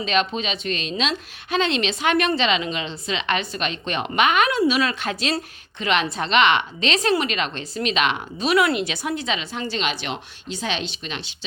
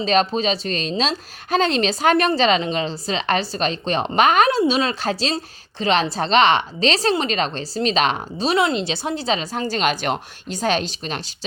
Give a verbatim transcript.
가운데와 보좌주에 있는 하나님의 사명자라는 것을 알 수가 있고요. 많은 눈을 가진 그러한 자가 내 생물이라고 했습니다. 눈은 이제 선지자를 상징하죠. 이사야 이십구 장 십 절